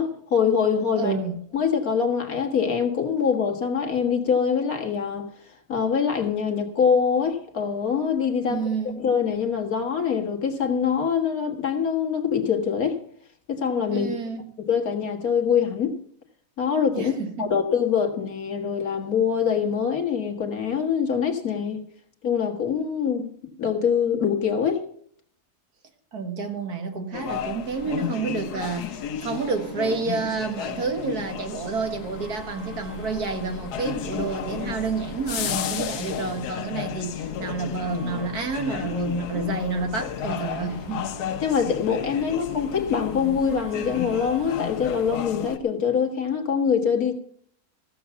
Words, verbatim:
hồi hồi hồi mà em Ừ. mới chơi cầu lông lại á, thì em cũng mua vợt, sau đó em đi chơi với lại ờ, ờ, với lại nhà nhà cô ấy, ở đi đi ra công viên Ừ. chơi này, nhưng mà gió này rồi cái sân nó nó, nó đánh nó nó có bị trượt trượt đấy, thế xong là mình Ừ. chơi cả nhà chơi vui hẳn. Đó rồi cũng đầu tư vợt nè, rồi là mua giày mới nè, quần áo Yonex nè, chung là cũng đầu tư đủ kiểu ấy. Ừ, chơi môn này nó cũng khá là tốn kém, nó không có được ờ, không có được free ờ, mọi thứ như là chạy bộ thôi. Chạy bộ thì đa phần chỉ cần một đôi giày và một cái bộ đồ thể thao đơn giản thôi là mình cũng chạy được rồi. Còn cái này thì nào là vợt, nào là áo, nào là quần, nào là giày, nào là tất, ôi trời ơi. Nhưng mà chạy bộ em thấy nó không thích bằng, không vui bằng chơi cầu lông á, tại chơi cầu lông mình thấy kiểu chơi đối kháng á, có người chơi đi